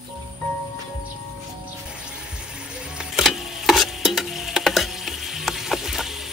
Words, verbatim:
(no speech)